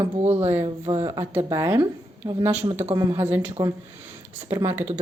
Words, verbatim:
Ми були в АТБ, в нашому такому магазинчику супермаркету